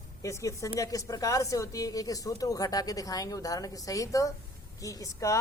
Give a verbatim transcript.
इसकी संज्ञा किस प्रकार से होती है, एक सूत्र को घटा के दिखाएंगे उदाहरण के सहित कि इसका